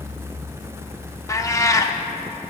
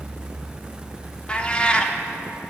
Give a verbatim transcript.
(no speech)